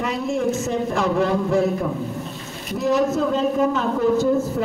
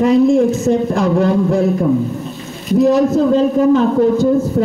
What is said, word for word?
Kindly accept a warm welcome. We also welcome our coaches from